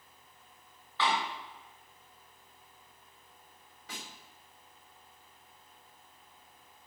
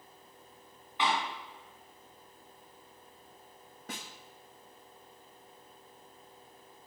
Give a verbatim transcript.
(no speech)